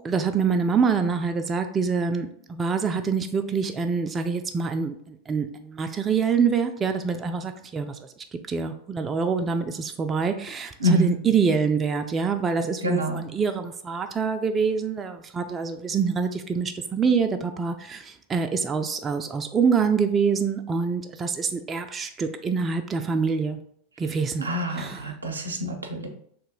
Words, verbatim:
Das hat mir meine Mama dann nachher gesagt, diese Vase hatte nicht wirklich einen, sage ich jetzt mal, einen, einen, einen materiellen Wert, ja, dass man jetzt einfach sagt, hier, was weiß ich, gebe dir hundert Euro und damit ist es vorbei. Das mhm. hatte einen ideellen Wert, ja, weil das ist wohl genau. von ihrem Vater gewesen. Der Vater, also wir sind eine relativ gemischte Familie, der Papa äh, ist aus, aus, aus Ungarn gewesen und das ist ein Erbstück innerhalb der Familie gewesen. Ach, das ist natürlich...